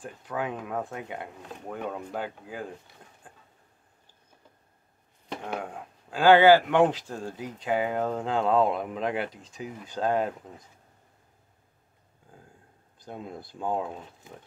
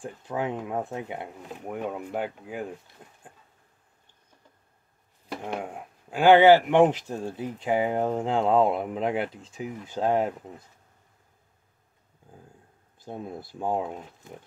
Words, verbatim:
That frame, I think I can weld them back together. uh, and I got most of the decals, not all of them, but I got these two side ones. Uh, some of the smaller ones, but